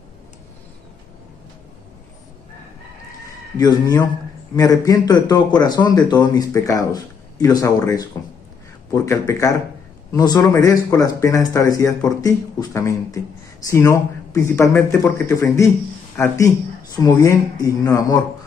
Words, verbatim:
Dios mío, me arrepiento de todo corazón de todos mis pecados, y los aborrezco, porque al pecar no solo merezco las penas establecidas por ti justamente, sino principalmente porque te ofendí, a ti, sumo bien y digno de amor,